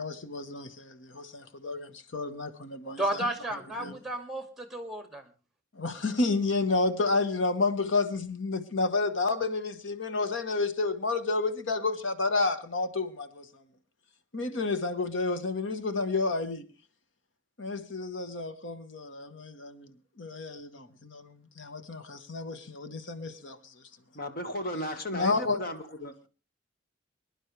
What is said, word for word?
نباشی بازی ران کردی حسین. خدا هم چی کار نکنه با این داداشم نبودم مفتت آوردن. این یه ناتو علی رامان بخواست نفر دهم بنویسیم، این حسین نوشته بود ما رو جاگزین کرد گفت شطرق ناتو اومد واسم. میدونستم گفت جای حسین بنویس، گفتم یا علی. مرسی رضا جان خامزار همین علی رام کنارم. همتون هم خسته نباشین. اودینس هم مرسی وقت گذاشتید. من به خدا نقشه ندیده بودم به خدا.